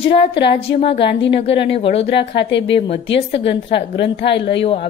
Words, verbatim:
ગુજરાત રાજ્યમાં ગાંધીનગર અને વડોદરા ખાતે બે મધ્યસ્થ ગ્રંથાલયો